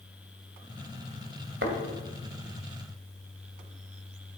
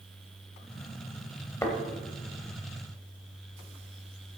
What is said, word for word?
(no speech)